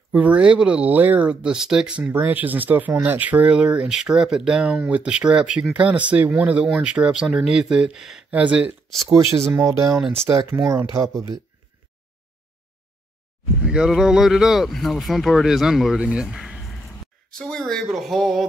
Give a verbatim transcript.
We were able to layer the sticks and branches and stuff on that trailer and strap it down with the straps. You can kind of see one of the orange straps underneath it as it squishes them all down and stacked more on top of it. We got it all loaded up. Now the fun part is unloading it. So we were able to haul